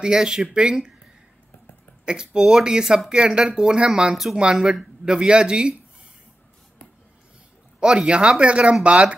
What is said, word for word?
है shipping, export, ये सबके अंडर कौन है? मानसुख मांडविया जी। और यहाँ पे अगर हम बात